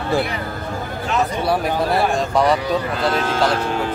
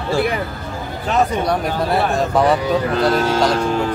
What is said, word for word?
এখানে বাহাত্তর হাজার এটি কালেকশন করছে।